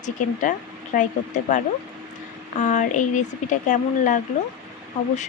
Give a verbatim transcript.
চিকেনটা ট্রাই করতে পারো। আর এই রেসিপিটা কেমন লাগলো অবশ্যই